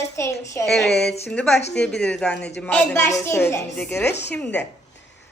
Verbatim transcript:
Göstereyim şöyle. Evet, şimdi başlayabiliriz anneciğim. Malzemeleri evet, söylediğimize göre. Şimdi